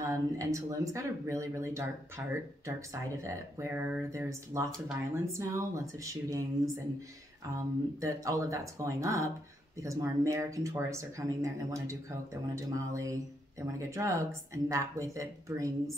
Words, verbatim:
Um, and Tulum's got a really, really dark part, dark side of it, where there's lots of violence now, lots of shootings, and um, that all of that's going up because more American tourists are coming there and they want to do coke, they want to do Molly, they want to get drugs, and that with it brings